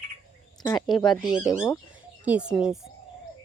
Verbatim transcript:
আর এবার দিয়ে দেব কিশমিশ।